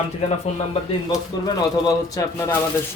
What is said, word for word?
ঠিকানা phone number দিয়ে inbox করবেন অথবা হচ্ছে আপনারা আমাদের